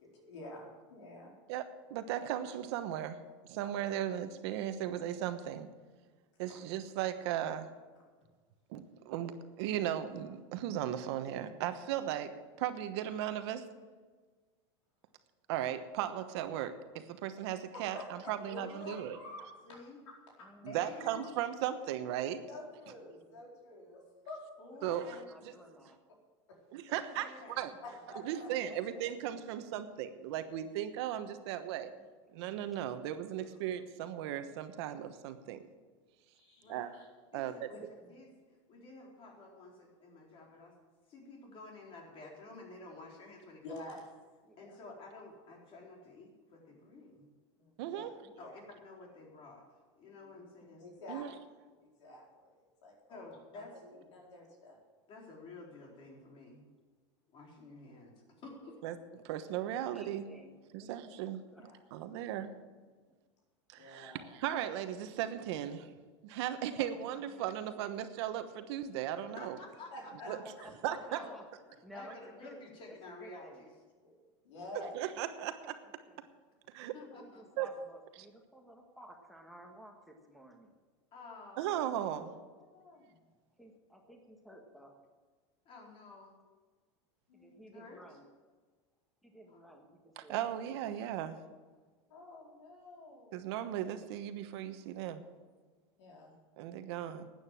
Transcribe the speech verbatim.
Yeah, yeah. Yep, but that comes from somewhere. Somewhere there was an experience, there was a something. It's just like, uh, you know, who's on the phone here? I feel like probably a good amount of us. All right, potlucks at work. If the person has a cat, I'm probably not going to do it. That comes from something, right? So true, so true. So, just, right. I'm just saying, everything comes from something. Like we think, oh, I'm just that way. No, no, no. There was an experience somewhere, sometime of something. Uh, uh, that's it. We did have a potluck once in my job, but I see people going in and out of the bathroom and they don't wash their hands when they come yes. out. And so I don't, I try not to eat what they bring. Mm-hmm. Or if I know what they brought. You know what I'm saying? Exactly. Mm-hmm. Exactly. It's like, so oh, that's, that's, their stuff. That's a real deal thing for me. Washing your hands. That's personal reality. Perception. All there. All right, ladies, it's seven ten. Have a wonderful, I don't know if I messed y'all up for Tuesday. I don't know. No, it's good to check our realities. Yes. We just saw the most beautiful little fox on our walk this morning. Oh. Oh. He's, I think he's hurt though. Oh no. He, did, he didn't run. He didn't run. He just oh yeah, yeah. Oh no. Because normally they see you before you see them. Yeah. And they're gone.